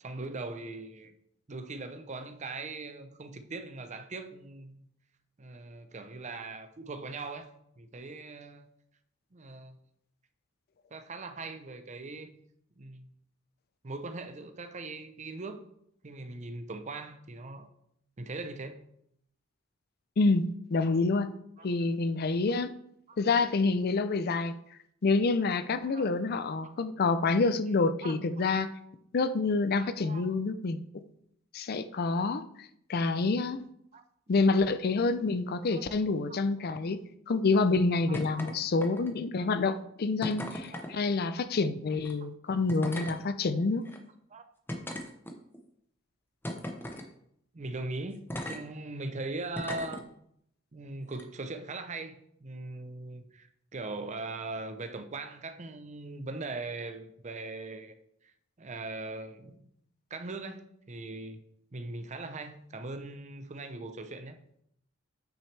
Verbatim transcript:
Trong đối đầu thì đôi khi là vẫn có những cái không trực tiếp nhưng mà gián tiếp, ờ, kiểu như là phụ thuộc vào nhau ấy. Mình thấy ờ, khá khá là hay về cái ừm, mối quan hệ giữa các cái, cái nước khi mà mình nhìn tổng quan thì nó, mình thấy là như thế. Ừ, đồng ý luôn. Thì mình thấy á, thực ra tình hình về lâu về dài, nếu như mà các nước lớn họ không có quá nhiều xung đột thì thực ra nước như đang phát triển như nước mình cũng sẽ có cái á, về mặt lợi thế hơn, mình có thể tranh thủ ở trong cái không khí hòa bình này để làm một số những cái hoạt động kinh doanh hay là phát triển về con người hay là phát triển đất nước. Mình đồng ý. Ừm, mình thấy ờ, ừm, cuộc trò chuyện khá là hay. Ừm, kiểu ờ, về tổng quan các vấn đề về ờ, các nước ấy thì mình mình khá là hay. Cảm ơn Phương Anh về cuộc trò chuyện nhé.